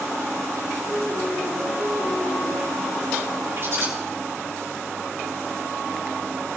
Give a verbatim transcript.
(no speech)